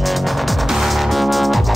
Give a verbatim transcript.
(no speech)